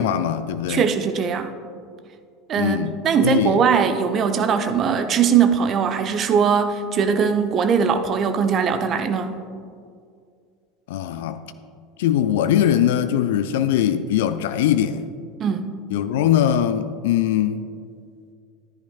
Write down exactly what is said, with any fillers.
化嘛，对不对？确实是这样。嗯，那你在国外有没有交到什么知心的朋友啊？还是说觉得跟国内的老朋友更加聊得来呢？啊，这个我这个人呢，就是相对比较宅一点，嗯有时候呢，嗯。